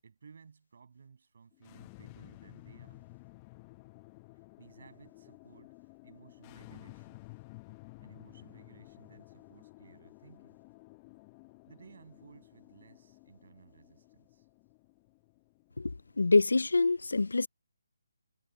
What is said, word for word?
It prevents problems from flourishing when they are born. These habits support emotional regulation and emotional regulation that supports clearer thinking. The day unfolds with less internal resistance. Decision simplicity.